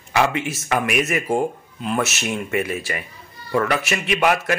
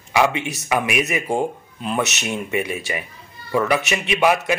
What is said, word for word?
अब इस अमेज़े को मशीन पे ले जाएं। प्रोडक्शन की बात करें